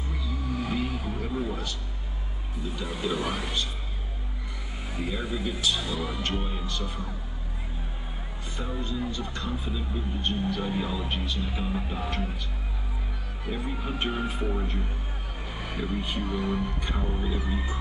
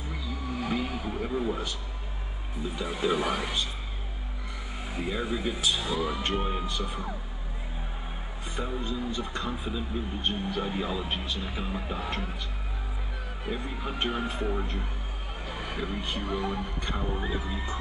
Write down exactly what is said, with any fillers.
Every human being who ever was lived out their lives. The aggregate of joy and suffering. Thousands of confident religions, ideologies, and economic doctrines. Every hunter and forager. Every hero and coward, every